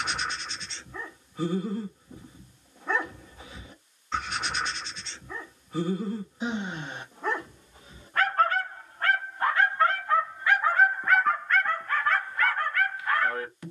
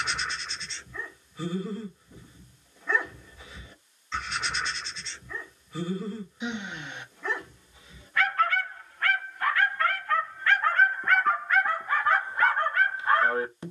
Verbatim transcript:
Sorry.